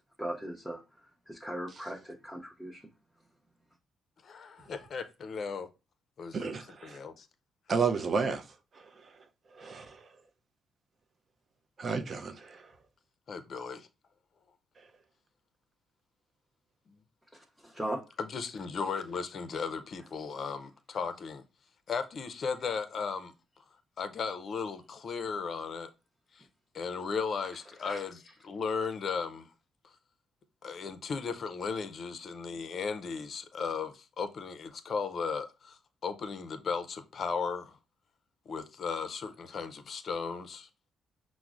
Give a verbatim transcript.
about his uh, his chiropractic contribution? No, it was something else. I love his laugh. Hi, John. Hi, Billy. John? I've just enjoyed listening to other people um, talking. After you said that, um, I got a little clearer on it and realized I had learned um, in two different lineages in the Andes of opening, it's called the opening the belts of power with uh, certain kinds of stones.